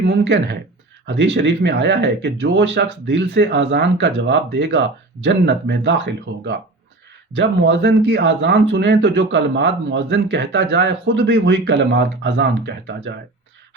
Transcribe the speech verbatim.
मुमकिन है। हदीस शरीफ में आया है कि जो शख्स दिल से आज़ान का जवाब देगा जन्नत में दाखिल होगा। जब मुअज्जिन की आज़ान सुने तो जो कलमात मुअज्जिन कहता जाए खुद भी वही कलमात अज़ान कहता जाए।